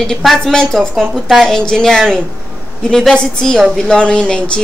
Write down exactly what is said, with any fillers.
The Department of Computer Engineering, University of Ilorin, Nigeria.